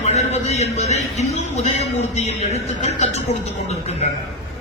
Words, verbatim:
வளர்வது என்பதை இன்னும் உதயமூர்த்தியின் எழுத்துக்கள் கற்றுக் கொடுத்துக் கொண்டிருக்கின்றன.